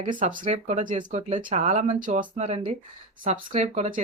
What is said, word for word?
అలాగే సబ్స్క్రైబ్ కూడా చేసుకోవట్లేదు, చాలా మంది చూస్తున్నారండి, సబ్స్క్రైబ్ కూడా